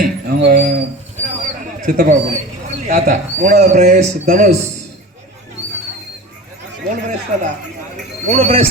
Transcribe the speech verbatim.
அவங்க சித்தப்பா தாத்தா. மூணாவது பிரைஸ் தனுஷ். மூணு பிரைஸ் தாத்தா. மூணு பிரைஸ்